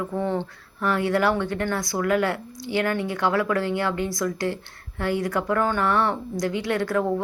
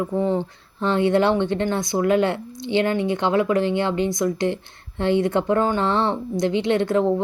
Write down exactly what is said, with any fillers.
இருக்கும், இதெல்லாம் உங்ககிட்ட நான் சொல்லலை, ஏன்னா நீங்கள் கவலைப்படுவீங்க அப்படின்னு சொல்லிட்டு. இதுக்கப்புறம் நான் இந்த வீட்டில் இருக்கிற ஒவ்வொரு